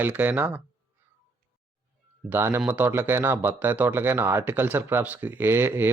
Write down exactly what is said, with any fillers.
కాయలకైనా, దానిమ్మ తోటలకైనా, బత్తాయి తోటలకైనా, హార్టికల్చర్ క్రాప్స్‌కి ఏ ఏ